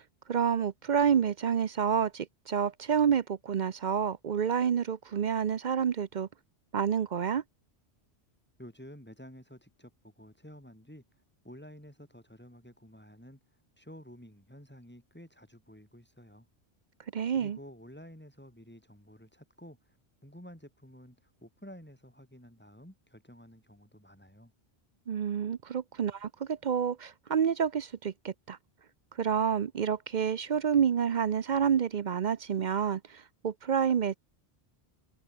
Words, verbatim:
그럼 오프라인 매장에서 직접 체험해보고 나서 온라인으로 구매하는 사람들도 많은 거야? 요즘 매장에서 직접 보고 체험한 뒤 온라인에서 더 저렴하게 구매하는 쇼루밍 현상이 꽤 자주 보이고 있어요. 그래. 그리고 온라인에서 미리 정보를 찾고 궁금한 제품은 오프라인에서 확인한 다음 결정하는 경우도 많아요. 음, 그렇구나. 그게 더 합리적일 수도 있겠다. 그럼 이렇게 쇼루밍을 하는 사람들이 많아지면 오프라인